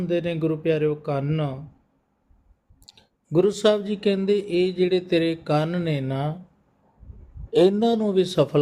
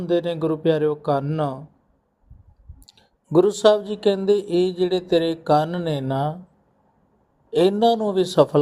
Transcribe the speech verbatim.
ਹੁੰਦੇ ਨੇ ਗੁਰੂ ਪਿਆਰਿਓ ਕੰਨ। ਗੁਰੂ ਸਾਹਿਬ ਜੀ ਕਹਿੰਦੇ ਇਹ ਜਿਹੜੇ ਤੇਰੇ ਕੰਨ ਨੇ ਨਾ, ਇਹਨਾਂ ਨੂੰ ਵੀ ਸਫਲ